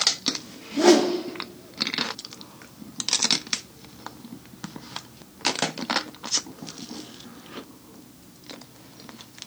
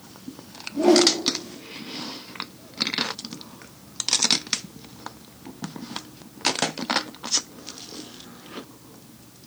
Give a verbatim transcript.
(no speech)